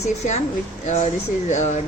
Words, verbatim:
C fan with uh, this is uh,